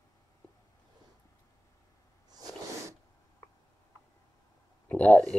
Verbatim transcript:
That